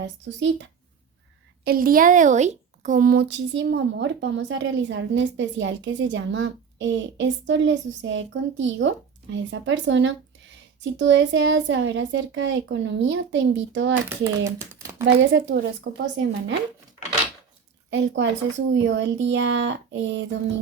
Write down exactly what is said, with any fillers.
es tu cita. El día de hoy, con muchísimo amor, vamos a realizar un especial que se llama eh, Esto le sucede contigo a esa persona. Si tú deseas saber acerca de economía, te invito a que vayas a tu horóscopo semanal, el cual se subió el día eh, domingo